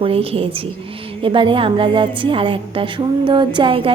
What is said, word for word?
করেই খেয়েছি। এবারে আমরা যাচ্ছি আর একটা সুন্দর জায়গায়।